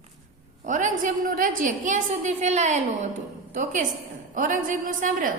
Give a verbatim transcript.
औरंगजेबનું રાજ્ય ક્યાં સુધી ફેલાયેલું હતું? તો કે ઔરંગઝેબનું સામ્રાજ્ય